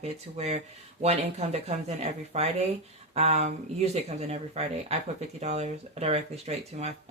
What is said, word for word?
it to where one income that comes in every Friday, um, usually it comes in every Friday, I put fifty dollars directly straight to my